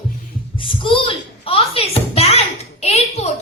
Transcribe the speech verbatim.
School, office, bank, airport.